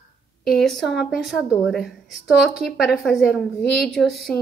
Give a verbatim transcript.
E sou uma pensadora. Estou aqui para fazer um vídeo assim,